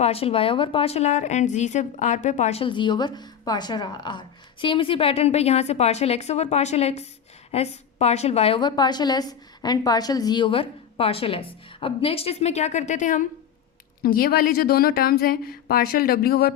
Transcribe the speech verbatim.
Partial Y over partial are and जी से are पे partial z over partial are. Same इसी pattern पे यहाँ से partial x over partial x S, partial Y over partial S and partial z over partial S. अब next इसमें क्या करते थे हम, ये वाली जो दोनों टर्म्स हैं पार्शल डब्ल्यू ओवर